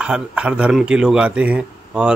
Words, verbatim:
हर हर धर्म के लोग आते हैं और